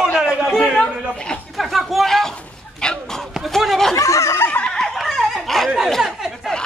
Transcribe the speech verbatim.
Ona ragazzi. Kaka kuona. Kuona basi.